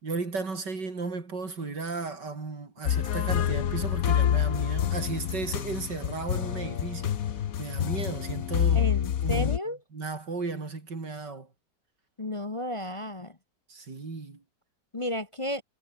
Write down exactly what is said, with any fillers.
Yo ahorita no sé, no me puedo subir a, a, a cierta cantidad de piso porque ya me da miedo. Así estés encerrado en un edificio, me da miedo, siento ¿En serio? un- una fobia, no sé qué me ha dado. No jodas. Sí, Mira que